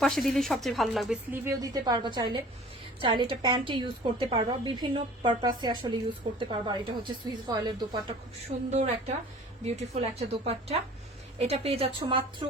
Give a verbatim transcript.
পাশে দিলে সবচেয়ে ভালো লাগবে, স্লিভেও দিতে পারবা, চাইলে চাইলে এটা প্যান্টে ইউজ করতে পারবা, বিভিন্ন পারপাসে আসলে ইউজ করতে পারবা। আর এটা হচ্ছে সুইস ভয়েলের দোপাট্টা, খুব সুন্দর একটা বিউটিফুল একটা দোপাট্টা। এটা পেয়ে যাচ্ছ মাত্র